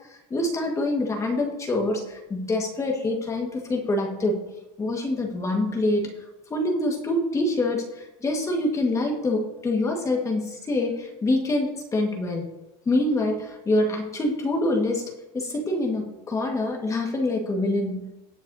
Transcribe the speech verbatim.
You start doing random chores, desperately trying to feel productive, washing that one plate, folding those two t-shirts, just so you can lie to, to yourself and say weekend spent well. Meanwhile, your actual to-do list is sitting in a corner laughing like a villain.